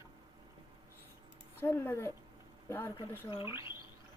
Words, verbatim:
Senle de bir arkadaş olalım.